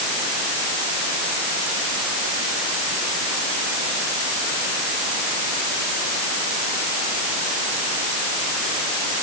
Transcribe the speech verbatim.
(no speech)